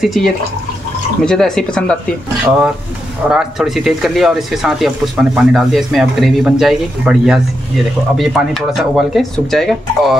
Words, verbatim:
चाहिए थी, मुझे तो ऐसे ही पसंद आती है। और और आज थोड़ी सी तेज़ कर लिया और इसके साथ ही अब पुष्पा ने पानी डाल दिया इसमें। अब ग्रेवी बन जाएगी बढ़िया। ये देखो अब ये पानी थोड़ा सा उबाल के सूख जाएगा और